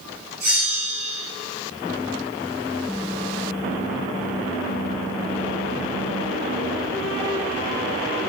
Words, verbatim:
(no speech)